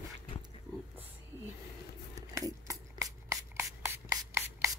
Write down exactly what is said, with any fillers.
Let's see. Okay.